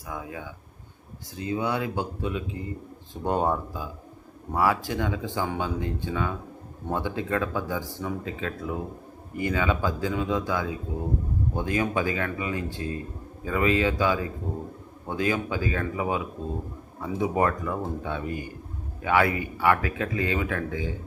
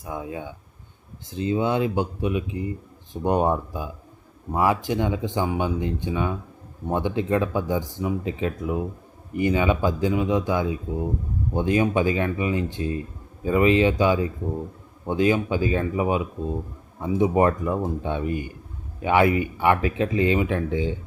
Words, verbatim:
ఛాయ. శ్రీవారి భక్తులకి శుభవార్త. మార్చి నెలకు సంబంధించిన మొదటి గడప దర్శనం టికెట్లు ఈ నెల పద్దెనిమిదో తారీఖు ఉదయం పది గంటల నుంచి ఇరవయో తారీఖు ఉదయం పది గంటల వరకు అందుబాటులో ఉంటాయి. అవి ఆ టికెట్లు ఏమిటంటే